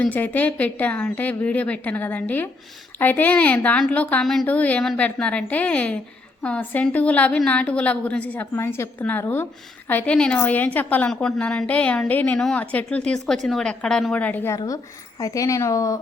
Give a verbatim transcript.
నుంచి అయితే పెట్టా అంటే వీడియో పెట్టాను కదండి. అయితే దాంట్లో కామెంటు ఏమని పెడుతున్నారంటే సెంటు గులాబీ నాటు గులాబీ గురించి చెప్పమని చెప్తున్నారు. అయితే నేను ఏం చెప్పాలనుకుంటున్నానంటే ఏమండి, నేను చెట్లు తీసుకొచ్చింది కూడా ఎక్కడ అని కూడా అడిగారు. అయితే నేను